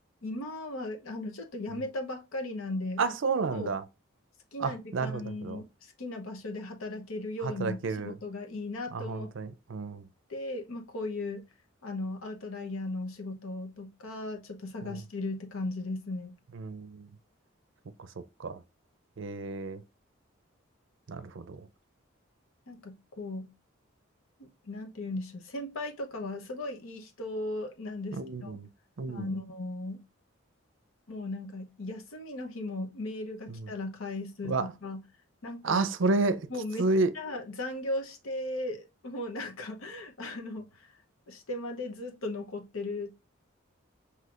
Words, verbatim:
今はあのちょっと辞めたばっかりなんで、あ、そうなんこうだ。好きなあ、時間、なるほど、なるほど。好きな場所で働けるような仕働ける。事がいいなあ、と思っ本当に。うん。て、まあ、こういうあのアウトライヤーの仕事とかちょっと探しうん。てるって感じですね。うん。そっか、そっか。えー、なるほど。なんかこう、なんて言うんでしょう、先輩とかはすごいいい人なんでうすけど、ん。うあん。のもうなんか休みの日もメールが来たうん。ら返すとわ、か、なんかあ、それ、きもうめっつい。ちゃ残業して、もうなんかあのしてまでずっと残ってる